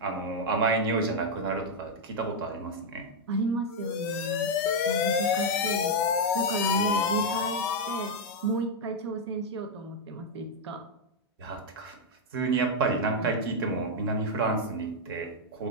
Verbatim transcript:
あの甘い匂いじゃなくなるとか聞いたことありますね。ありますよね。難しい。だからもうにかいしてもういっかい挑戦しようと思ってます、いつか。いやーてか普通にやっぱり何回聞いても南フランスに行ってコー